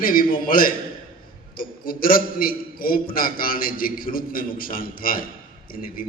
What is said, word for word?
વીમો મળે તો કુદરતની કોપના કારણે જે ખેડૂતને નુકસાન થાય એને વીમો